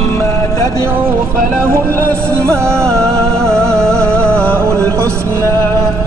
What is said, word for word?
ما تدعو فله الأسماء الحسنى